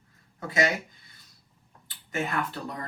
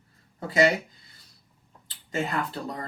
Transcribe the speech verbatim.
okay? They have to learn